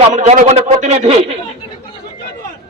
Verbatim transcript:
আমরা জনগণের প্রতিনিধি।